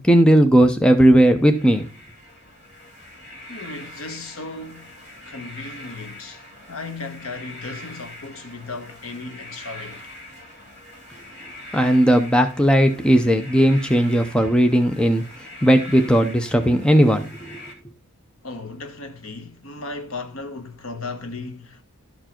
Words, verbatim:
Kindle goes everywhere with me. Hmm, it's just so convenient. I can carry dozens of books without any extra weight. And the backlight is a game changer for reading in bed without disturbing anyone. Oh, definitely. My partner would probably